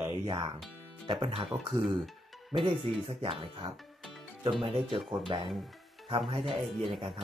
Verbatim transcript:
หลายอย่างแต่ปัญหาก็คือไม่ได้ซีสักอย่างเลยครับจนมาได้เจอโค้ดแบงค์ทำให้ได้ไอเดียในการทำ